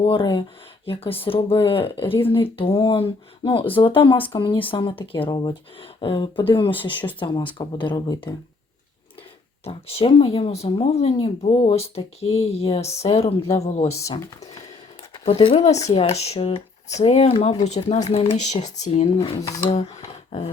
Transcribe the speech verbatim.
пори, якось робить рівний тон. Ну, золота маска мені саме таке робить. Подивимося, що ця маска буде робити. Так, ще в моєму замовленні був ось такий серум для волосся. Подивилась я, що це, мабуть, одна з найнижчих цін з